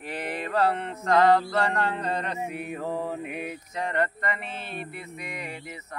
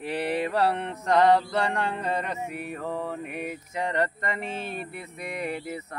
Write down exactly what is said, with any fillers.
एवं सबनंग रसियो ने चरतनी दिसे दिशा